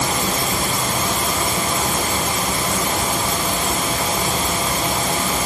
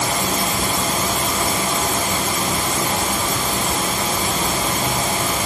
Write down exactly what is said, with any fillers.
(no speech)